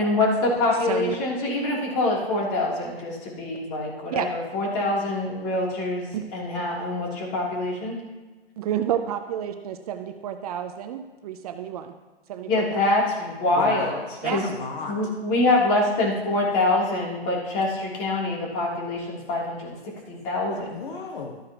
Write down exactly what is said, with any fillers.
And what's the population? So, so even if we call it four thousand, just to be like, whatever, yeah. four thousand realtors, and have, and what's your population? Greenville population is seventy-four thousand three hundred seventy-one. Yeah, that's wild. That's not. We have less than four thousand, but Chester County, the population is five hundred sixty thousand. Whoa.